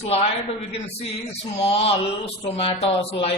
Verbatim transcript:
slide we can see small stomatas like